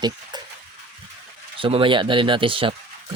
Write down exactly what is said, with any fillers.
tik. So mamaya dalhin natin shop